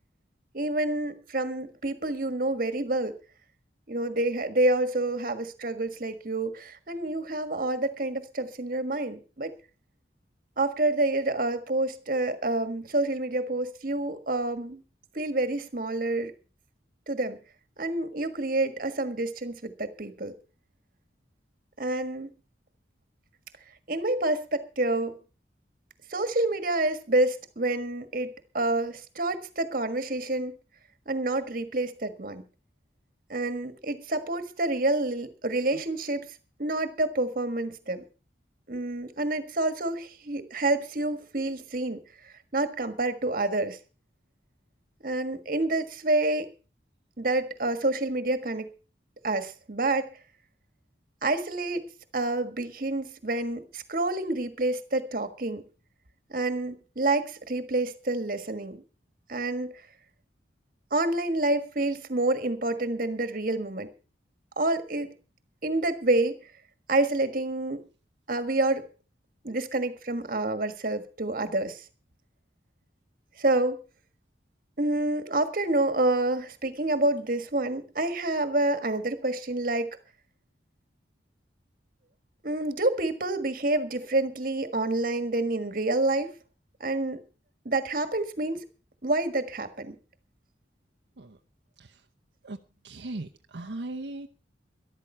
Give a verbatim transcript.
even from people you know very well. You know, they ha- they also have a struggles like you, and you have all that kind of stuffs in your mind. But after the uh, post uh, um, social media posts, you um, feel very smaller to them, and you create uh, some distance with that people. And in my perspective, social media is best when it uh, starts the conversation and not replace that one. And it supports the real relationships, not the performance them. Mm, and it's also he- helps you feel seen, not compared to others. And in this way, that uh, social media connect us, but isolates uh, begins when scrolling replaces the talking, and likes replace the listening, and online life feels more important than the real moment. All it, in that way, isolating, uh, we are disconnect from ourselves to others. So mm, after no uh, speaking about this one, I have uh, another question like, mm, do people behave differently online than in real life? And that happens means why that happened? Okay, I